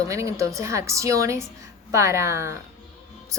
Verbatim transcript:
tomen entonces acciones para